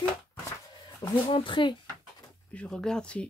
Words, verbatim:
Vous rentrez, je regarde si